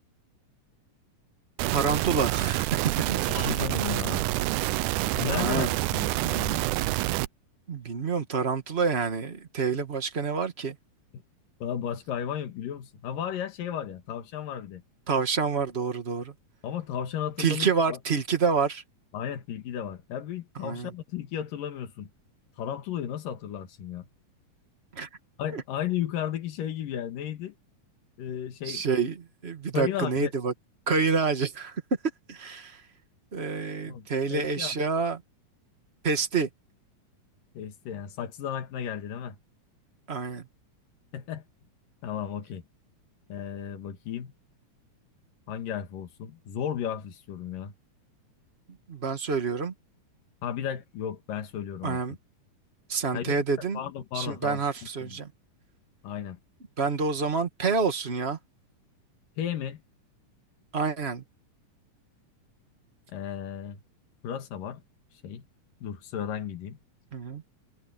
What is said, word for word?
Tarantula. Bilmiyorum, tarantula yani. T ile başka ne var ki? Daha başka hayvan yok biliyor musun? Ha var ya şey var ya. Tavşan var bir de. Tavşan var, doğru doğru. Ama tavşan Tilki var. hatırlamıyorum. Tilki de var. Aynen tilki de var. Ya bir Aynen. tavşanla tilkiyi hatırlamıyorsun. Tarantulayı nasıl hatırlarsın ya? Aynı, aynı yukarıdaki şey gibi yani. Neydi? Ee, şey Şey bir kayın dakika, ağacı. neydi bak. Kayın ağacı. Ee, T ile Eşya. eşya. Testi. İşte yani saksıdan aklına geldi değil mi? Aynen. Tamam okey. Ee, bakayım. Hangi harf olsun? Zor bir harf istiyorum ya. Ben söylüyorum. Ha bir dakika. Yok ben söylüyorum Aynen. okey. Sen Hayır, T dedin. pardon pardon Şimdi ben tamam. harf söyleyeceğim. Aynen. Ben de o zaman P olsun ya. P mi? Aynen. Ee, pırasa var. Şey. Dur sıradan gideyim. Hı hı.